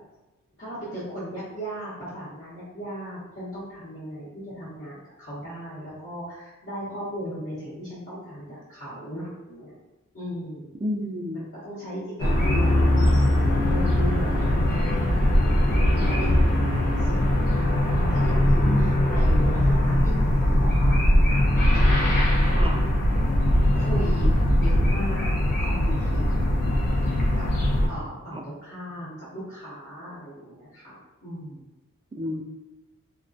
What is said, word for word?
ถ้าเราไปเจอคนยากๆประสานงานยากๆฉันต้องทำยังไงที่จะทำงานกับเขาได้แล้วก็ได้ข้อมูลในสิ่งที่ฉันต้องการจากเขาเนี่ยอืมอืมันก็ต้องใช้จิตวิทยคุยเยอะมากคอมมูนิเคชกับเอ่อฝั่งตรงข้ามกับลูกค้าอะไรอย่างเงี้ยค่ะอืมอืม